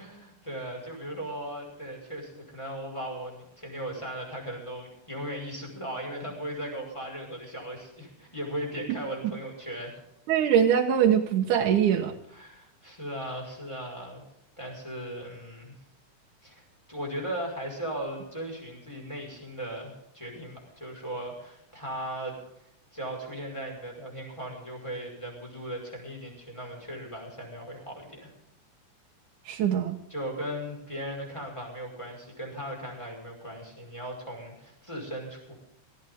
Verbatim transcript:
对，就比如说，对，确实可能我把我前女友删了，她可能都永远意识不到，因为她不会再给我发任何的消息，也不会点开我的朋友圈。因为人家根本就不在意了。是啊，是啊，但是嗯，我觉得还是要遵循自己内心的决定吧，就是说，他只要出现在你的聊天框，你就会忍不住的沉溺进去，那么确实把它删掉会好一点。是的。就跟别人的看法没有关系，跟他的看法也没有关系，你要从自身出